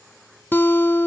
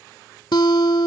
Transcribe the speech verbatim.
(no speech)